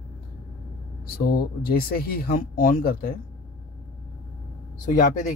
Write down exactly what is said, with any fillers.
सो so, जैसे ही हम on करते हैं, सो so, यहाँ पे देखिए